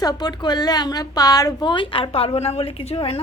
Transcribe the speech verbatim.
Support করলে আমরা পারবোই, আর পারবো না বলে কিছু হয় না।